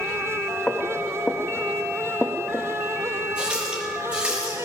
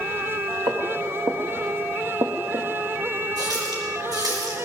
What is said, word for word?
(no speech)